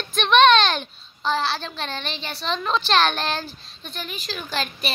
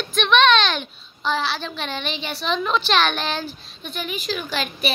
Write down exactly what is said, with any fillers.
World और आज हम करने वाले हैं यस और नो चैलेंज। तो चलिए शुरू करते हैं।